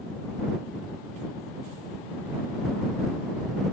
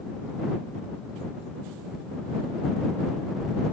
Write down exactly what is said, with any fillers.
(no speech)